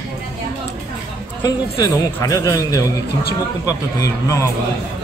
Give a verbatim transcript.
콩국수에 너무 가려져 있는데 여기 김치볶음밥도 되게 유명하고